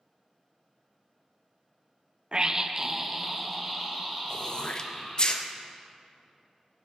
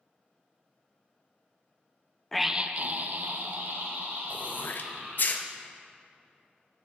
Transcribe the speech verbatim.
(no speech)